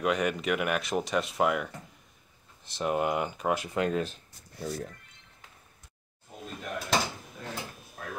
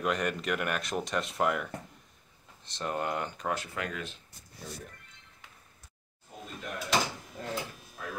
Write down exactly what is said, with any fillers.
Go ahead and give it an actual test fire. So uh, cross your fingers. Here we go. Holy died out.